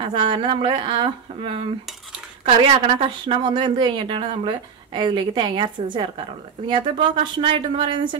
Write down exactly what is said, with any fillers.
സാധാരണ നമ്മൾ ആ കറിയാക്കണ കഷ്ണം ഒന്ന് വെന്ത് കഴിഞ്ഞിട്ടാണ് നമ്മൾ ഇതിലേക്ക് തേങ്ങ അരച്ചത് ചേർക്കാറുള്ളത്. ഇതിനകത്ത് ഇപ്പോൾ കഷ്ണമായിട്ടെന്ന് പറയുന്നത് വെച്ചാൽ